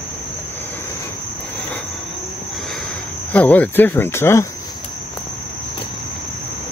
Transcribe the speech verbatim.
Oh, what a difference, huh?